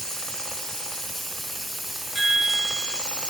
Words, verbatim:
(no speech)